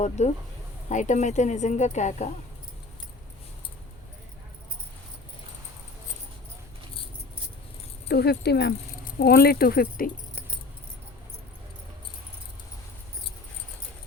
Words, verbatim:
వద్దు ఐటమ్ అయితే నిజంగా కేక. Two fifty ma'am, only two fifty.